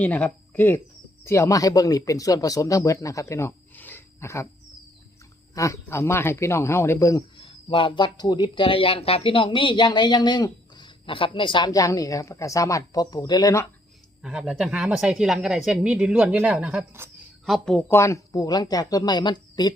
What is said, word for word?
นี่นะครับคือที่เอามาให้เบิ่งนี่เป็นส่วนผสมทั้งเบิดนะครับพี่น้องนะครับอ่ะเอามาให้พี่น้องเฮาได้เบิ่งว่าวัตถุดิบแต่ละอย่างถ้าพี่น้องมีอย่างใดอย่างหนึ่งนะครับในสามอย่างนี่ครับก็สามารถเพาะปลูกได้เลยเนาะนะครับแล้วจะหามาใส่ทีหลังก็ได้เช่นมีดินล้วนอยู่แล้วนะครับเฮาปลูกก่อนปลูกหลังจากต้นไม้มันติด